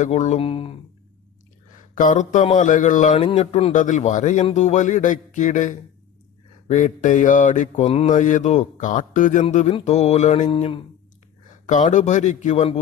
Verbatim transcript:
കൊള്ളും. കറുത്ത മലകൾ അണിഞ്ഞിട്ടുണ്ടതിൽ വരയെന്തു വലിടക്കിടെ, വേട്ടയാടി കൊന്ന ഏതോ കാട്ടുജന്തുവിൻ തോലണിഞ്ഞും കാട് ഭരിക്കുവാൻ